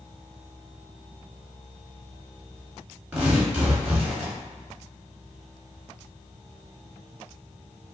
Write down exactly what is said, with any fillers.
(no speech)